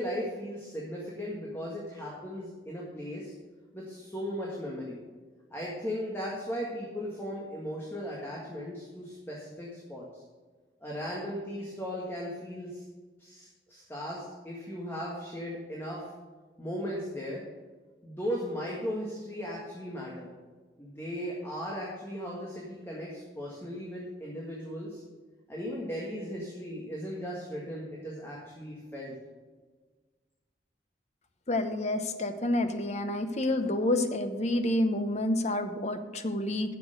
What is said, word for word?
Life feels significant because it happens in a place with so much memory. I think that's why people form emotional attachments to specific spots. A random tea stall can feel s- s- scarce if you have shared enough moments there. Those micro history actually matter. They are actually how the city connects personally with individuals. And even Delhi's history isn't just written, it is actually felt. Well, yes, definitely. And I feel those everyday moments are what truly